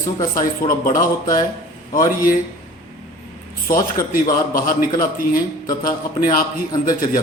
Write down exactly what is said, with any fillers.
का साइज थोड़ा बड़ा होता है और ये शौच करती बार बाहर निकल आती हैं तथा अपने आप ही अंदर चली जाती हैं।